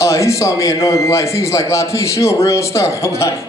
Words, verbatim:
Uh, he saw me in Northern Lights. He was like, La Peace, you a real star. I'm like,